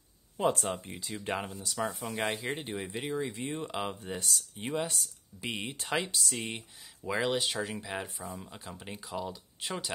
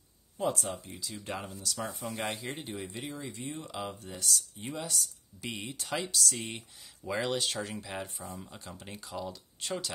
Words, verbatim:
What's up YouTube, Donovan the Smartphone Guy here to do a video review of this U S B Type C wireless charging pad from a company called Chotek.